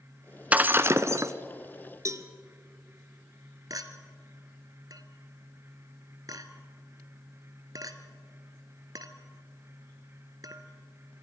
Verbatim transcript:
(no speech)